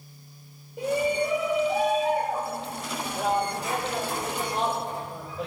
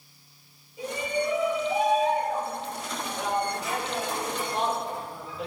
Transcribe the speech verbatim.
(no speech)